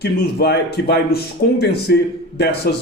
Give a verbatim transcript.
que, nos vai, que vai nos convencer dessas